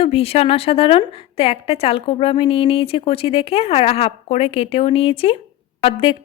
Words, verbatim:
তো ভীষণ অসাধারণ। তো একটা চাল কুমড়ো আমি নিয়ে নিয়েছি কুচি দেখে, আর হাফ করে কেটেও নিয়েছি। অর্ধেক